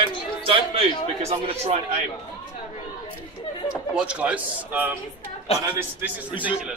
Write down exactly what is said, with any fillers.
Don't move because I'm going to try and aim. Watch close. Um, I know this this is ridiculous.